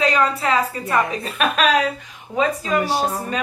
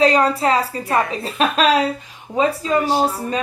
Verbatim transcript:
stay on task and topic, guys. What's your most memorable